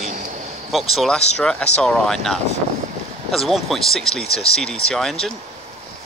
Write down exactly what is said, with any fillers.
Vauxhall Astra S R I Nav. It has a one point six litre C D T I engine,